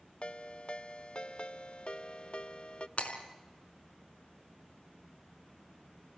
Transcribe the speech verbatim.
(no speech)